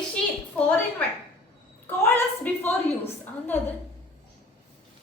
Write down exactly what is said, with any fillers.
Machine four in one. Call us before use.